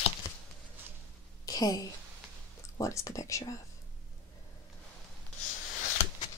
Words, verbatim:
K. What is the picture of?